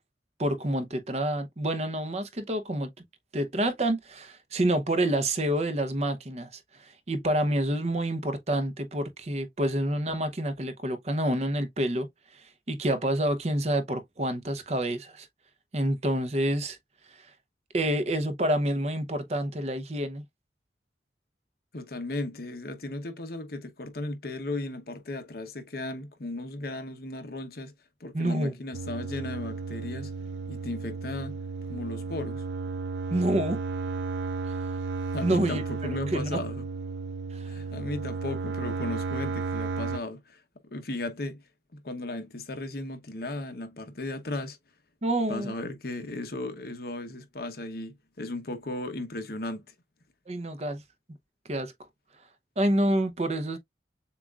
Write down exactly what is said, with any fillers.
por cómo te tratan, bueno, no más que todo cómo te, te tratan, sino por el aseo de las máquinas. Y para mí eso es muy importante porque pues es una máquina que le colocan a uno en el pelo y que ha pasado quién sabe por cuántas cabezas. Entonces, eh, eso para mí es muy importante, la higiene. Totalmente. ¿A ti no te ha pasado que te cortan el pelo y en la parte de atrás te quedan como unos granos, unas ronchas, porque la No, máquina estaba llena de bacterias y te infecta como los poros? no, A mí no, y tampoco me espero ha que no. pasado. A mí tampoco, pero conozco gente que le ha pasado. Fíjate, cuando la gente está recién motilada en la parte de atrás, vas a No, ver que eso, eso a veces pasa y es un poco impresionante. ay no, gas, qué asco. Ay no, por eso.